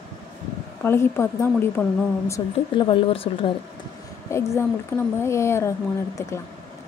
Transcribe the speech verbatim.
பழகி பார்த்து தான் முடிவு பண்ணணும் அப்படின்னு சொல்லிட்டு இதில் வள்ளுவர் சொல்கிறாரு. எக்ஸாம்பிளுக்கு நம்ம ஏஆர் ரஹ்மான் எடுத்துக்கலாம்.